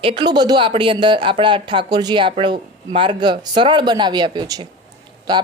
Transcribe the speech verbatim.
એટલું બધું આપણી અંદર આપણા ઠાકોરજી આપણો માર્ગ સરળ બનાવી આપ્યો છે।